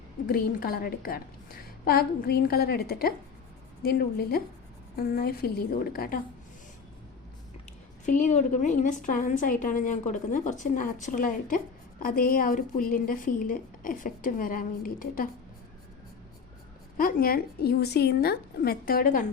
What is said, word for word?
Green colour എടുക്കുകയാണ്. അപ്പോൾ ആ ഗ്രീൻ കളർ എടുത്തിട്ട് ഇതിൻ്റെ ഉള്ളിൽ നന്നായി ഫില്ല് ചെയ്ത് കൊടുക്കുക കേട്ടോ. ഫില്ല് ചെയ്ത് കൊടുക്കുമ്പോൾ ഇങ്ങനെ സ്ട്രാൻഡ്സ് ആയിട്ടാണ് ഞാൻ കൊടുക്കുന്നത്, കുറച്ച് നാച്ചുറലായിട്ട് അതേ ആ ഒരു പുല്ലിൻ്റെ ഫീല് എഫക്റ്റും വരാൻ വേണ്ടിയിട്ട് കേട്ടോ. അപ്പോൾ ഞാൻ യൂസ് ചെയ്യുന്ന മെത്തേഡ് കണ്ടു